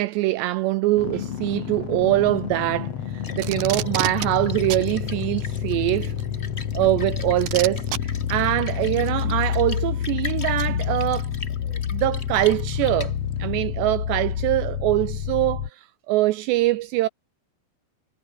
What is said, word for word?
Definitely, I'm going to see to all of that. That you know, my house really feels safe uh, with all this, and uh, you know, I also feel that uh, the culture. I mean, uh, culture also uh, shapes your